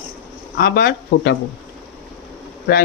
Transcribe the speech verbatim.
আবার ফোটাবো।